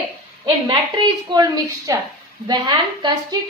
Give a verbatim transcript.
A matter is called mixture when constituted